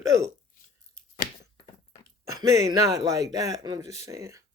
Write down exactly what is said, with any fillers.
Dude, I mean, not like that, but I'm just saying.